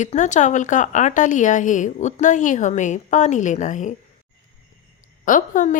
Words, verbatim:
जितना चावल का आटा लिया है उतना ही हमें पानी लेना है। अब हमें